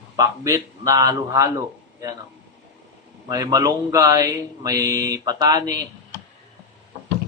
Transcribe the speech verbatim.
pakbit na halo-halo. Yan, oh. May malunggay, may patani,